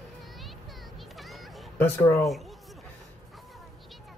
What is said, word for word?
Best girl.